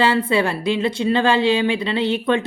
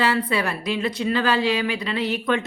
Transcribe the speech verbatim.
tan seven. దీంట్లో చిన్న value ఏమైతుందంటే ఈక్వల్